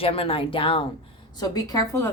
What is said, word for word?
Gemini down. So be careful of